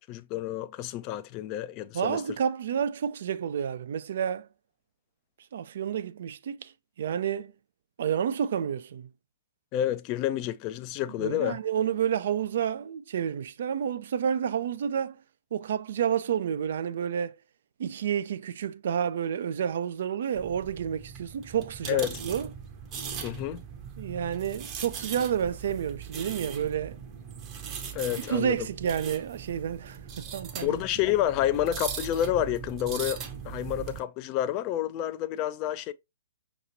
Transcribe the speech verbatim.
Çocukların o Kasım tatilinde ya da Bazı sömestr. kaplıcalar çok sıcak oluyor abi. Mesela biz Afyon'da gitmiştik. Yani ayağını sokamıyorsun. Evet, girilemeyecek derecede sıcak oluyor değil mi? Yani onu böyle havuza çevirmişler ama o bu sefer de havuzda da o kaplıca havası olmuyor. Böyle hani böyle ikiye iki küçük daha böyle özel havuzlar oluyor ya orada girmek istiyorsun. Çok sıcak Evet. oluyor. Hı hı. Yani çok sıcağı da ben sevmiyorum işte dedim ya böyle bir Evet, tuzu anladım. eksik yani şeyden Orada Antalya'dan. şeyi var. Haymana kaplıcaları var yakında. Oraya Haymana'da kaplıcalar var. Oralarda biraz daha şey